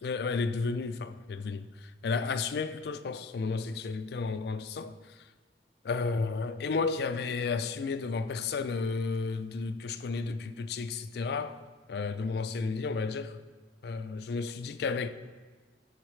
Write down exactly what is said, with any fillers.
Euh, elle est devenue, enfin, elle est devenue. Elle a assumé plutôt, je pense, son homosexualité en grandissant. Euh, et moi qui avais assumé devant personne euh, de- que je connais depuis petit, et cetera, euh, de mon ancienne vie, on va dire, euh, je me suis dit qu'avec